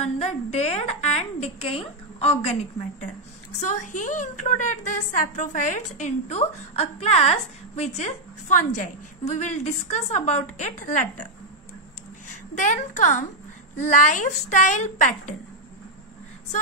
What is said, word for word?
on the dead and decaying organic matter. So he included the saprophytes into a class which is fungi. We will discuss about it later. Then come lifestyle pattern.